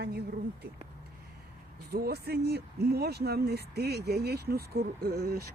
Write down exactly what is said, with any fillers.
ґрунти. З осені можна внести яєчну